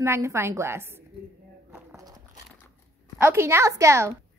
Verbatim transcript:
magnifying glass. Okay, now let's go.